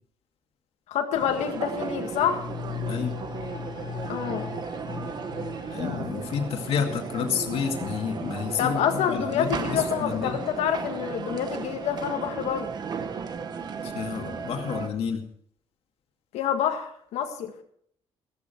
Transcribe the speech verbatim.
خط الريليف ده فيه نيل صح؟ ايوه. اه. يعني في التفريعة بتاعت قناة السويس، ما هي ما هي طب سينا اصلا على دمياط قناة الجديدة السويس فيها، طب والنيل. انت تعرف ان دمياط الجديدة فيها بحر برضه؟ فيها بحر ولا نيل؟ فيها بحر مصيف.